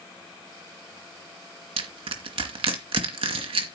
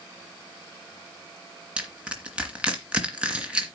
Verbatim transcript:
(no speech)